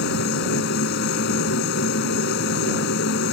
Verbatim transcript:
(no speech)